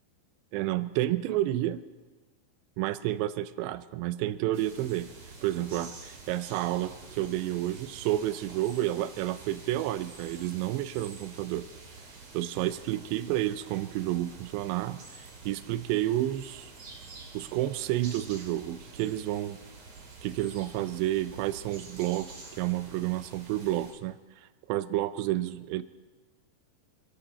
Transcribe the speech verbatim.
É, não, tem teoria, mas tem bastante prática, mas tem teoria também. Por exemplo, a- essa aula que eu dei hoje sobre esse jogo, ela, ela foi teórica, eles não mexeram no computador. Eu só expliquei para eles como que o jogo funcionar e expliquei os, os conceitos do jogo, o que que eles vão, o que que eles vão fazer, quais são os blocos, que é uma programação por blocos, né? Quais blocos eles,